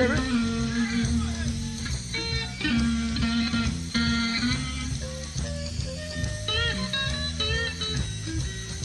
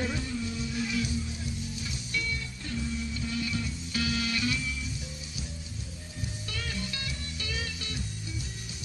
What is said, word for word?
(no speech)